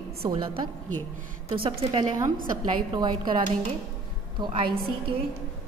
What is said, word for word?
सोलह तक ये। तो सबसे पहले हम सप्लाई प्रोवाइड करा देंगे। तो आईसी के